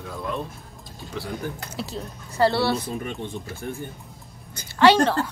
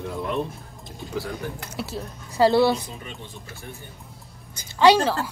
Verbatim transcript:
Grabado, aquí presente. Aquí, saludos. Nos honra con su presencia. Ay, no.